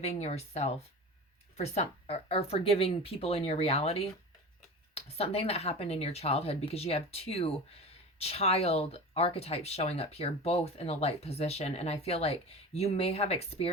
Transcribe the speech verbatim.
yourself for some, or, or forgiving people in your reality, something that happened in your childhood, because you have two child archetypes showing up here, both in the light position. And I feel like you may have experienced